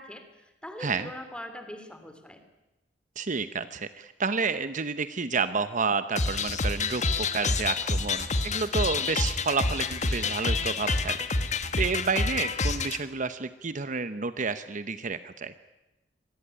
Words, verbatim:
থাকে, তাহলে হ্যাঁ, তুলনা করাটা বেশ সহজ হয়। ঠিক আছে। তাহলে যদি দেখি যে আবহাওয়া, তারপর মনে করেন রোগ পোকার যে আক্রমণ, এগুলো তো বেশ ফলাফলে কিন্তু বেশ ভালোই প্রভাব ফেলে। তো এর বাইরে কোন বিষয়গুলো আসলে কি ধরনের নোটে আসলে লিখে রাখা যায়?